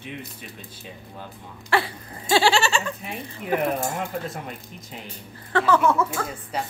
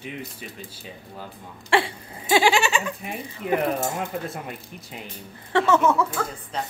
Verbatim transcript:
Do stupid shit. Love, Mom. Oh, thank you. I'm gonna put this on my keychain. Oh. Put your stuff